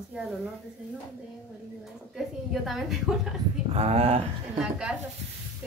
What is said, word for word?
Sí, al olor, dice, no, tengo, eso. Que sí, yo también tengo una así ah. en la casa.